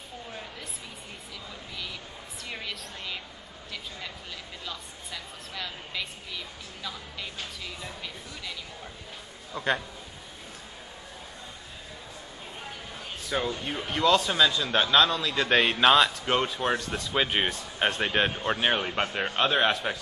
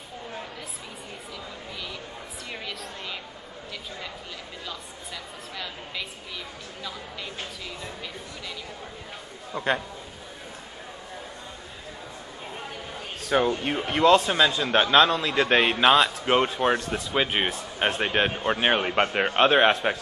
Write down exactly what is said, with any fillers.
For this species, it would be seriously detrimental if it lost the sense of smell and basically be not able to locate food anymore. Okay. So you, you also mentioned that not only did they not go towards the squid juice as they did ordinarily, but there are other aspects